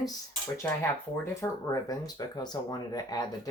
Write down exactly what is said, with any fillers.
which I have four different ribbons because I wanted to add the